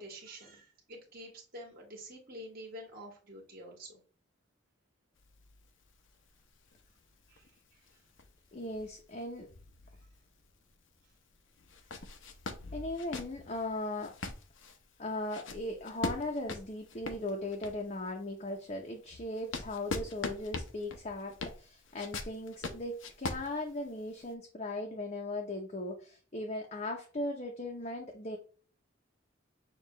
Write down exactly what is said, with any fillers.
decision. It keeps them disciplined even off duty also. Yes, and and even uh, uh, a- honor is deeply rotated in army culture. It shapes how the soldiers speaks, act, and thinks. They carry the nation's pride whenever they go. Even after retirement, they